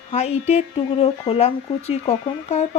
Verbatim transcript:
ইটের টুকরো খোলাম কুচি কখনকার